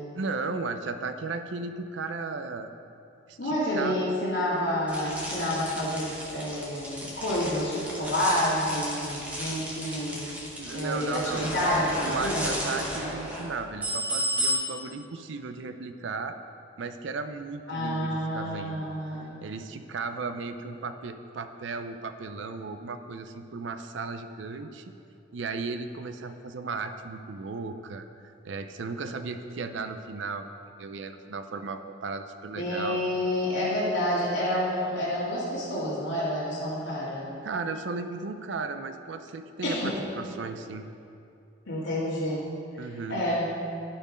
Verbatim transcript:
Não, Arte Ataque era aquele do cara Não tipo ele chato. ensinava, ensinava a fazer é, coisas, tipo colagem, meio que Não, é, não, não. atividades O Arte criativas. Ataque não ensinava, ele só fazia uns bagulho impossível de replicar, mas que era muito lindo de ficar vendo. Ah, Ele esticava meio que um pape- um papel ou papelão ou alguma coisa assim por uma sala gigante, e aí ele começava a fazer uma arte muito louca, é, que você nunca sabia o que que ia dar no final, entendeu? E aí no final formava uma parada super legal. é, é verdade. Eram, eram duas pessoas, não era? Ou era só um cara? Cara, eu só lembro de um cara, mas pode ser que tenha participações, sim. Entendi. Uhum. É.